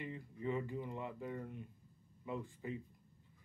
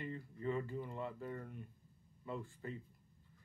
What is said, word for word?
You're doing a lot better than most people.